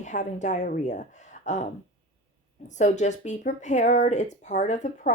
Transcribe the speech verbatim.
having diarrhea. Um, so just be prepared. It's part of the process.